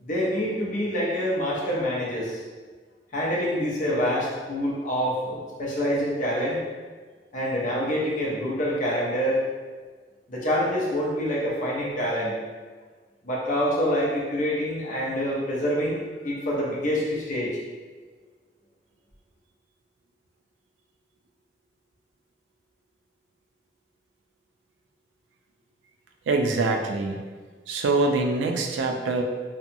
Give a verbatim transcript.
They need to be like a master managers, handling this uh, vast pool of specialized talent and navigating a brutal calendar. The challenges won't be like a finding talent, but also like curating and uh, preserving it for the biggest stage. Exactly. So the next chapter